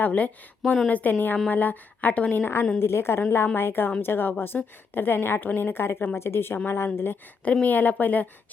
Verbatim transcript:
लावलं आहे, म्हणूनच त्यांनी आम्हाला आठवणीनं आणून दिले, कारण लांब आहे गाव आमच्या गावापासून, तर त्यांनी आठवणीनं कार्यक्रमाच्या दिवशी आम्हाला आणून दिले. तर मी याला पहिलं